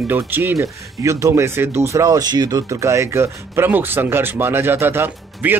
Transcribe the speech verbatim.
Indo चीन युद्धों में से दूसरा और शीत युद्ध का एक प्रमुख संघर्ष माना जाता था।